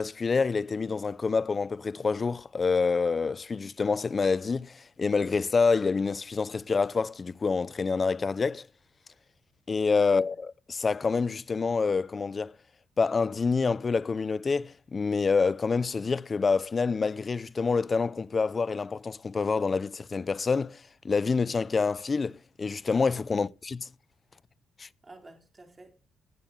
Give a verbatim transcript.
Vasculaire, il a été mis dans un coma pendant à peu près trois jours euh, suite justement à cette maladie. Et malgré ça, il a eu une insuffisance respiratoire, ce qui du coup a entraîné un arrêt cardiaque. Et euh, ça a quand même justement, euh, comment dire, pas indigné un peu la communauté, mais euh, quand même se dire que bah, au final, malgré justement le talent qu'on peut avoir et l'importance qu'on peut avoir dans la vie de certaines personnes, la vie ne tient qu'à un fil et justement, il faut qu'on en profite. Ah bah tout à fait.